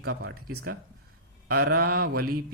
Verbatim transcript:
का पार्ट है, किसका, अरावली